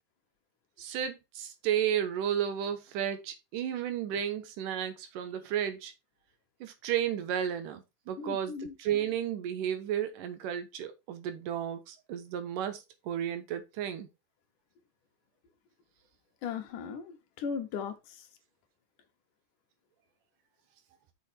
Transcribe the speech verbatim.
Sit, stay, roll over, fetch, even bring snacks from the fridge if trained well enough. Because the training, behavior, and culture of the dogs is the must oriented thing. Uh huh. True dogs.